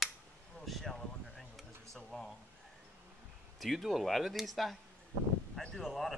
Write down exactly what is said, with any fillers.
a little shallow under angle because they're so long. Do you do a lot of these, Doc? I do a lot of